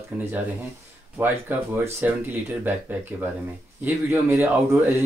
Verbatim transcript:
करने जा रहे हैं वाइल्ड का वर्ड सेवेंटी लीटर बैकपैक के बारे में। ये वीडियो मेरे आउटडोर